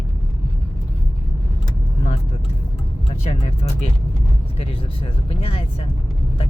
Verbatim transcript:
У нас тут навчальний автомобіль, скоріш за все, зупиняється, так